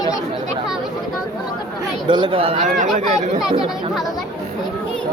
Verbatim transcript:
দলে তো ভালো লাগছে।